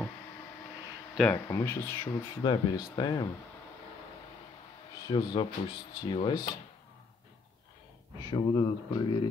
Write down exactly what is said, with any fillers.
Так, а мы сейчас еще вот сюда переставим. Все запустилось. Еще вот этот проверить.